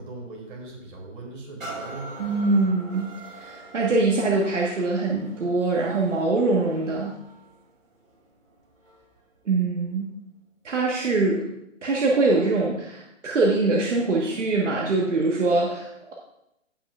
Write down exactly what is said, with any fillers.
动作应该就是比较温顺的。嗯，那这一下就排除了很多，然后毛茸茸的。嗯，它是它是会有这种特定的生活区域嘛？就比如说，